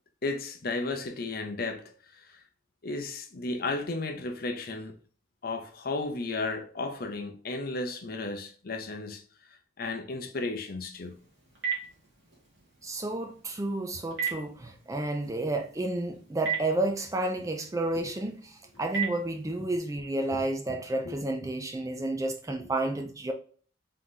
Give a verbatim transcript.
Its diversity and depth is the ultimate reflection of how we are offering endless mirrors, lessons, and inspirations too. So true, so true. And uh, in that ever expanding exploration, I think what we do is we realize that representation isn't just confined to the